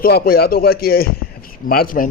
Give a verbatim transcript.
तो आपको याद होगा कि मार्च महीने